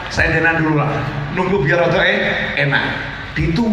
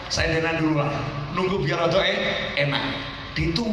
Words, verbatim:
Saya jalan dulu lah, nunggu biar rada enak. Ditunggu